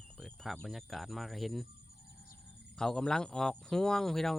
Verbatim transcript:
เปิดภาพบรรยากาศมาก็เห็นเขากำลังออกห่วงพี่น้อง